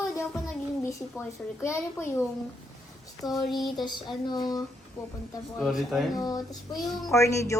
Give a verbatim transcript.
Hindi ako naging busy po kay story. Kaya rin po yung story, tapos ano, pupunta po story sa time? Ano, tapos po yung corny joke.